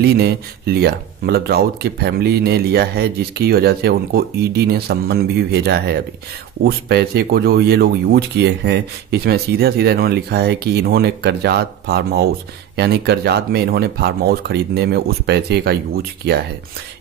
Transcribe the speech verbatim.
Family ने लिया, मतलब राउत की फैमिली ने लिया है, जिसकी वजह से उनको ईडी ने सम्मन भी भेजा है। अभी उस पैसे को जो ये लोग यूज किए हैं, इसमें सीधा सीधा इन्होंने लिखा है कि इन्होंने करजात फार्म हाउस यानी करजात में इन्होंने फार्म हाउस खरीदने में उस पैसे का यूज किया है।